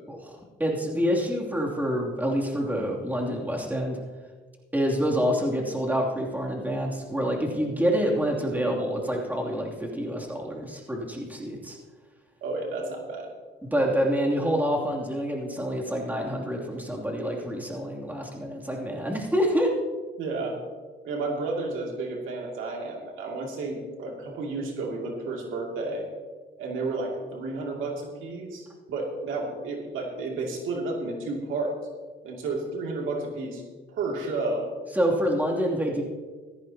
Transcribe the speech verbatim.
It's the issue for for at least for the London West End, is those also get sold out pretty far in advance, where, like, if you get it when it's available, it's, like, probably, like, fifty US dollars for the cheap seats. Oh, wait, that's not bad. But but, man, you hold off on doing it, and suddenly it's, like, nine hundred from somebody, like, reselling last minute. It's like, man. Yeah. Yeah, my brother's as big a fan as I am, and I wanna say a couple years ago, we looked for his birthday, and they were, like, three hundred bucks a piece, but that it like, they they split it up into two parts, and so it's three hundred bucks a piece per show. So for London, they do